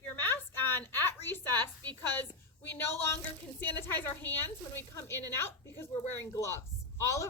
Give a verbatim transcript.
your mask on at recess because we no longer can sanitize our hands when we come in and out because we're wearing gloves. All of